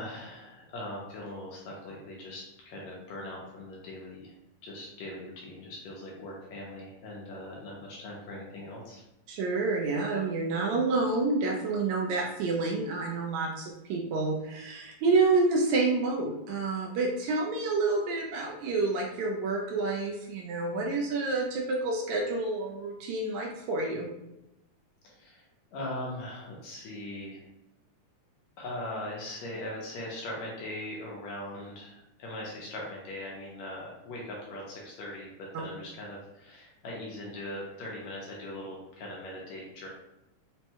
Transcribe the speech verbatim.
Um, feeling a little stuck lately, just kind of burnout from the daily, just daily routine. Just feels like work, family, and uh, not much time for anything else. Sure, yeah, you're not alone. Definitely know that feeling. I know lots of people, you know, in the same boat. Uh, but tell me a little bit about you, like your work life. You know, what is a typical schedule or routine like for you? Um, let's see. Uh, I say I would say I start my day around, and when I say start my day, I mean uh, wake up around six thirty. But then I'm just kind of I ease into thirty minutes. I do a little kind of meditate,